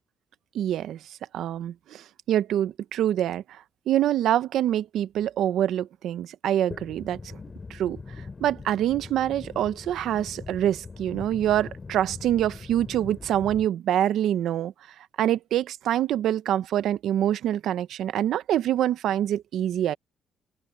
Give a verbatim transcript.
Yes, um, you're too true there. You know, love can make people overlook things. I agree, that's true. But arranged marriage also has a risk, you know. You're trusting your future with someone you barely know, and it takes time to build comfort and emotional connection, and not everyone finds it easy.